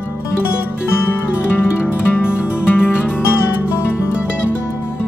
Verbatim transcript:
(no speech)